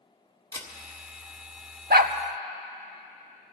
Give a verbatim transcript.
(no speech)